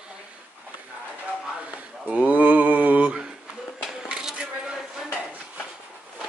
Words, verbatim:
Ooh.